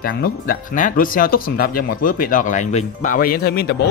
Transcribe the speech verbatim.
ទាំងនោះដាក់ខ្នាតរួចសែវទុកសម្រាប់យកមកធ្វើពេលដល់កន្លែងវិញបើអ្វីយើងធ្វើមានតែ